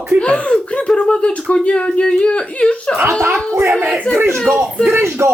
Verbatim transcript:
Creeper! Creeper, mateczko, nie, nie, nie, jeszcze... Atakujemy! Gryź go! Gryź go!